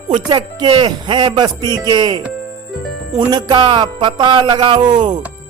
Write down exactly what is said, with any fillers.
उचक्के हैं बस्ती के, उनका पता लगाओ।